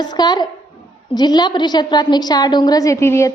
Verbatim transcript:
नमस्कार. जिल्हा परिषद प्राथमिक शाळा डोंगरज येथील